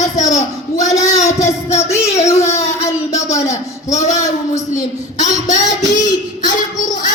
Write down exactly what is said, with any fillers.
ولا تستطيعها البطل. رواه مسلم. أحبابي، القرآن